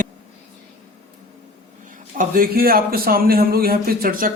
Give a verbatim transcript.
अब देखिए आपके सामने हम लोग यहाँ पे चर्चा